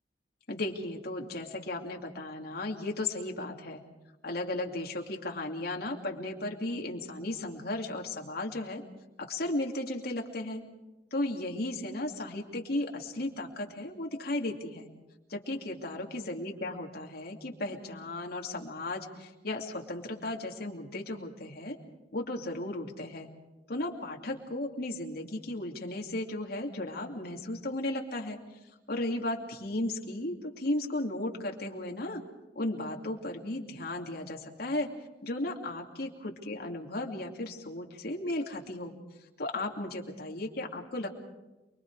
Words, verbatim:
देखिए, तो जैसा कि आपने बताया ना, ये तो सही बात है। अलग-अलग देशों की कहानियाँ ना पढ़ने पर भी इंसानी संघर्ष और सवाल जो है, अक्सर मिलते-जुलते लगते हैं। तो यही से ना साहित्य की असली ताकत है, वो दिखाई देती है। जबकि किरदारों के ज़रिए क्या होता है कि पहचान और समाज या स्वतंत्रता जैसे मुद्दे जो होते हैं, वो तो ज़रूर उठते हैं। तो ना पाठक को अपनी ज़िंदगी की उलझने से जो है जुड़ाव महसूस तो होने लगता है। और रही बात थीम्स की, तो थीम्स को नोट करते हुए ना उन बातों पर भी ध्यान दिया जा सकता है जो ना आपके खुद के अनुभव या फिर सोच से मेल खाती हो। तो आप मुझे बताइए, क्या आपको लगता